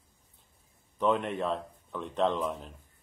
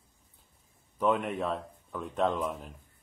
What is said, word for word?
Toinen jae oli tällainen.